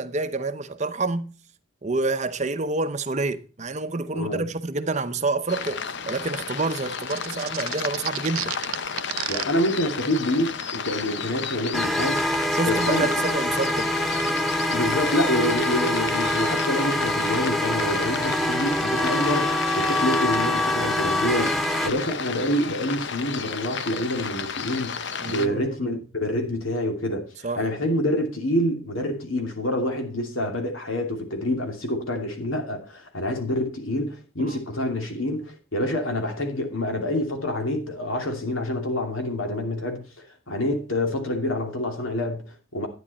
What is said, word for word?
قد ايه الجماهير مش هترحم، وهتشيله هو المسؤوليه، مع انه ممكن يكون مدرب اه. شاطر جدا على مستوى افريقيا، ولكن اختبار زي اختبار كاس العالم للانديه هو صعب جدا. لا انا ممكن استفيد بيه انترناشونال مثلا. شفت حاجه لسه وصلت بالظبط. لا هو مش مش مش حتى لو مش هتتكلم انا ممكن استفيد باكبر التكنيك اللي الناس بتلعب فيه. يا باشا انا بقالي بقالي سنين بطلعت لعيبه من المنافسين بالريتم بالريت بتاعي وكده. انا صح. محتاج مدرب تقيل، مدرب تقيل مش مجرد واحد لسه بادئ حياته في التدريب امسكه قطاع الناشئين، لا انا عايز مدرب تقيل يمسك قطاع الناشئين. يا باشا انا بحتاج، انا بقالي فتره عانيت عشر سنين عشان اطلع مهاجم بعد ما متعب، عانيت فتره كبيره على ما اطلع صانع لعب وما